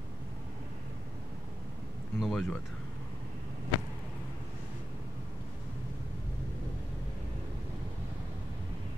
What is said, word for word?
nuvažiuoti.